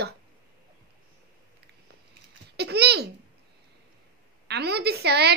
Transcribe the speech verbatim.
اتنين عمود السواري